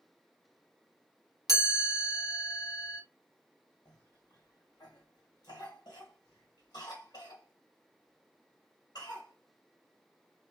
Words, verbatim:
(no speech)